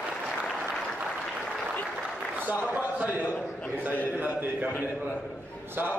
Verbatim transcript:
Sahabat saya, saya jadi nanti kabinet sahabat